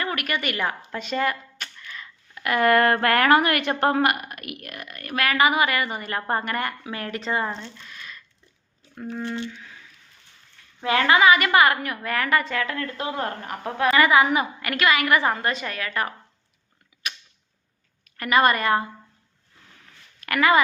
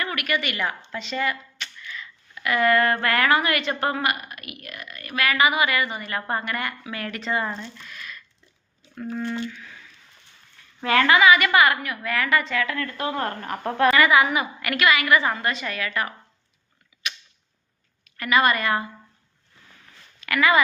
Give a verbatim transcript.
കുടിക്കത്തില്ല. പക്ഷേ വേണമെന്ന് ചോദിച്ചപ്പം വേണ്ടാന്ന് പറയാൻ തോന്നില്ല, അപ്പം അങ്ങനെ മേടിച്ചതാണ്. വേണ്ടാന്ന് ആദ്യം പറഞ്ഞു, വേണ്ട ചേട്ടൻ എടുത്തോന്ന് പറഞ്ഞു. അപ്പം അങ്ങനെ തന്നു. എനിക്ക് ഭയങ്കര സന്തോഷമായി കേട്ടോ. എന്നാ പറയാ എന്നാ